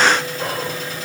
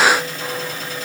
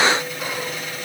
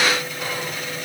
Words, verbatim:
(no speech)